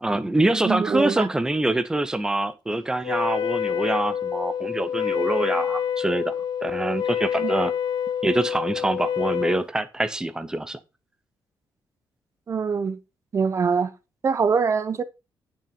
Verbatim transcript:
啊、你要说它特色，肯定有些特色，什么鹅肝呀、蜗牛呀、什么红酒炖牛肉呀之类的。当然，这些反正也就尝一尝吧，我也没有太太喜欢，主要是。嗯，明白了。其实好多人就